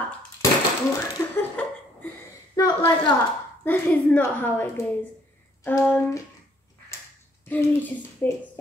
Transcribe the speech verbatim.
Not like that. That is not how it goes. Um, let me just fix that.